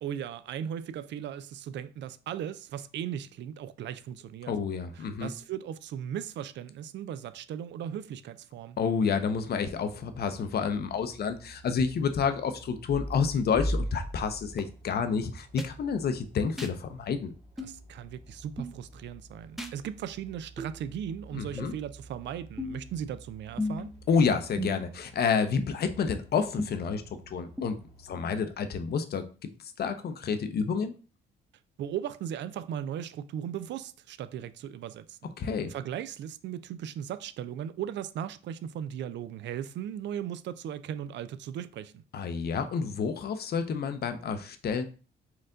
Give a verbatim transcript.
Oh ja, ein häufiger Fehler ist es zu denken, dass alles, was ähnlich klingt, auch gleich funktioniert. Oh ja. Das Mhm. führt oft zu Missverständnissen bei Satzstellung oder Höflichkeitsformen. Oh ja, da muss man echt aufpassen, vor allem im Ausland. Also ich übertrage oft Strukturen aus dem Deutschen und dann passt es echt gar nicht. Wie kann man denn solche Denkfehler vermeiden? Das kann wirklich super frustrierend sein. Es gibt verschiedene Strategien, um solche Mhm. Fehler zu vermeiden. Möchten Sie dazu mehr erfahren? Oh ja, sehr gerne. Äh, wie bleibt man denn offen für neue Strukturen und vermeidet alte Muster? Gibt es da konkrete Übungen? Beobachten Sie einfach mal neue Strukturen bewusst, statt direkt zu übersetzen. Okay. Vergleichslisten mit typischen Satzstellungen oder das Nachsprechen von Dialogen helfen, neue Muster zu erkennen und alte zu durchbrechen. Ah ja, und worauf sollte man beim Erstellen